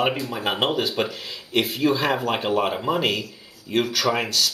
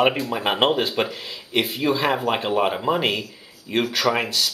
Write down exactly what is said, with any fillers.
A lot of people might not know this, but if you have like a lot of money, you try and